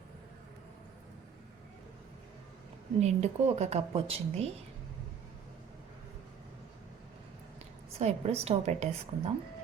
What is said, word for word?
నిండుకు ఒక కప్ వచ్చింది. సో ఇప్పుడు స్టవ్ పెట్టేసుకుందాం.